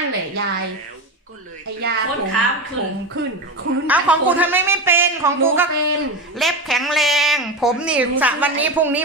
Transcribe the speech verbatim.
ไหนยายไอ้ยาผมผมขึ้นเอาของกูทำไมไม่เป็นของกูก็เล็บแข็งแรงผมนี่สระวันนี้พรุ่งนี้